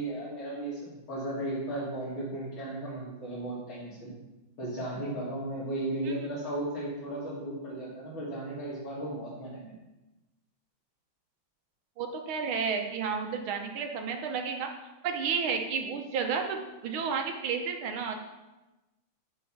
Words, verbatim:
मेरा भी ऐसे बहुत ज्यादा, एक बार बॉम्बे घूम के आने का मन तो है बहुत टाइम से, बस जा नहीं पा रहा हूँ मैं वही, क्योंकि अपना साउथ साइड थोड़ा सा दूर पड़ जाता है ना, पर जाने का इस बार तो बहुत मन है मेरा। वो तो खैर है कि हाँ उधर जाने के लिए समय तो लगेगा, पर ये है कि उस जगह पे जो वहाँ की प्लेसेस है ना,